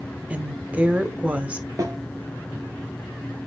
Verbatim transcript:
And there it was.